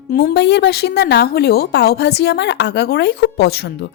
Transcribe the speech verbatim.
মুম্বাইয়ের বাসিন্দা না হলেও পাওভাজি আমার আগাগোড়াই খুব পছন্দ।